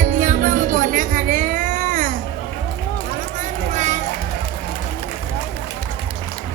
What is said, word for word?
เที่ยวเมืองอุบลเนี่ยค่ะเด้อ